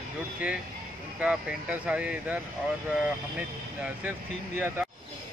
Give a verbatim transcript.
जुड़ के उनका पेंटर्स आए इधर और हमने सिर्फ थीम दिया था